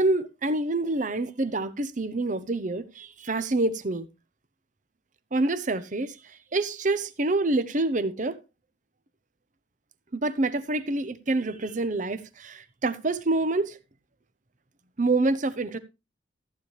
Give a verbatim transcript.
Um, and even the lines, the darkest evening of the year, fascinates me. On the surface, it's just, you know, literal winter, but metaphorically, it can represent life's toughest moments, moments of introspection